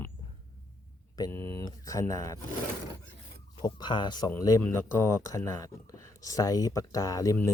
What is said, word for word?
เป็นขนาดพกพาสองเล่มแล้วก็ขนาดไซส์ปากกาเล่มหนึ่ง